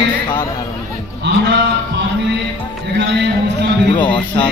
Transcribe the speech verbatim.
পুরো অসাধারণ।